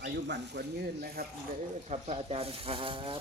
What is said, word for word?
อายุหมั่นกว่ายืนนะครับเด้อครับพระอาจารย์ครับ